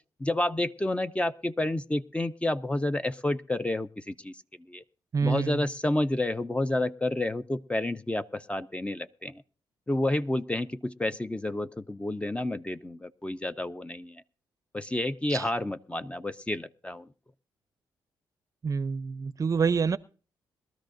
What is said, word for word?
जब आप देखते हो ना कि आपके पेरेंट्स देखते हैं कि आप बहुत ज़्यादा एफ़र्ट कर रहे हो किसी चीज़ के लिए, बहुत ज़्यादा हुँ, समझ रहे हो, बहुत ज़्यादा कर रहे हो, तो पेरेंट्स भी आपका साथ देने लगते हैं। फिर वही बोलते हैं कि कुछ पैसे की ज़रूरत हो तो बोल देना, मैं दे दूँगा, कोई ज़्यादा वो नहीं है। बस ये है कि हार मत मानना, बस ये लगता है उनको। हुँ, क्योंकि वही है ना